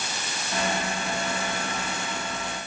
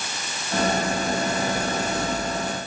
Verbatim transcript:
(no speech)